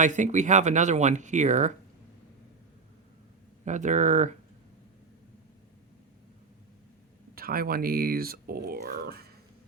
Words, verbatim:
I think we have another one here. Another Taiwanese or